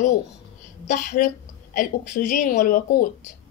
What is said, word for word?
الصاروخ تحرق الأكسجين والوقود.